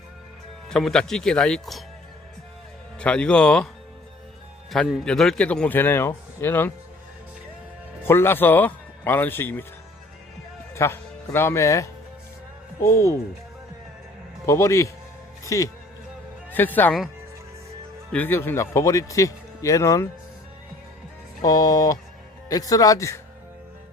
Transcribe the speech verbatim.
전부 다 찌개 다 있고. 자, 이거 한 여덟 개 정도 되네요. 얘는 골라서 만원씩입니다. 자, 그 다음에 오 버버리 티 색상 이렇게 없습니다. 버버리 티 얘는 어 엑스라지